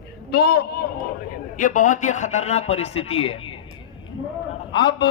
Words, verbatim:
तो ये बहुत ही खतरनाक परिस्थिति है। अब